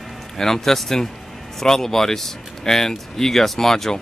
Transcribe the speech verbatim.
and I'm testing throttle bodies and E-gas module.